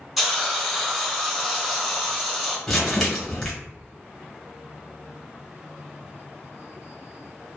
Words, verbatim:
(no speech)